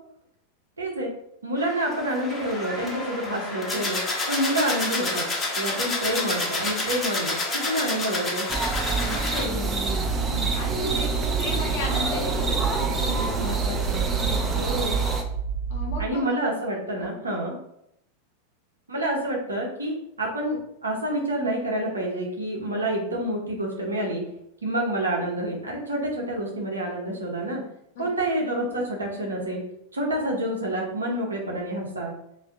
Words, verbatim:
तेच आहे, मुलांना आपण आनंदी ठेवूया, त्यांच्यासोबत हसलो खेळलो तर मुलं आनंदी होतात. यातून प्रेम मिळतं आणि प्रेम मिळतं किती आनंद वाटतो. आणि मला असं वाटतं ना, हां मला असं वाटतं की आपण असा विचार नाही करायला पाहिजे की मला एकदम मोठी गोष्ट मिळाली की मग मला आनंद होईल. अरे छोट्या छोट्या गोष्टीमध्ये आनंद शोधा ना. कोणताही दररोजचा छोटा क्षण असेल, छोटासा जोक झाला, मन मोकळेपणाने हसा.